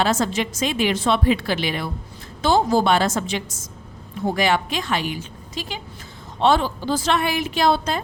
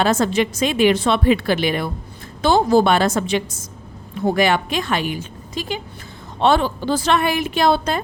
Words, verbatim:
बारह सब्जेक्ट से डेढ़ सौ आप हिट कर ले रहे हो, तो वो बारह सब्जेक्ट्स हो गए आपके हाई यील्ड, ठीक है। और दूसरा हाई यील्ड क्या होता है,